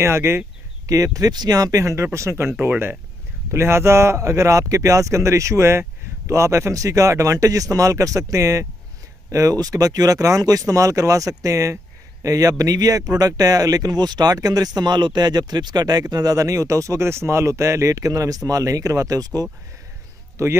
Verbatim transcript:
आगे कि थ्रिप्स यहाँ पे हंड्रेड परसेंट कंट्रोल्ड है। तो लिहाजा अगर आपके प्याज के अंदर इशू है तो आप एफएमसी का एडवांटेज इस्तेमाल कर सकते हैं, उसके बाद क्यूराक्रान को इस्तेमाल करवा सकते हैं, या बनीविया एक प्रोडक्ट है लेकिन वो स्टार्ट के अंदर इस्तेमाल होता है, जब थ्रिप्स का अटैक इतना ज़्यादा नहीं होता उस वक्त इस्तेमाल होता है, लेट के अंदर हम इस्तेमाल नहीं करवाते उसको। तो ये